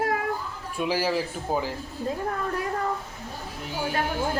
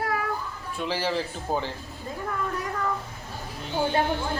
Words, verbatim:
চলে যাবে একটু পরে। দেখে নাও দেখে নাও।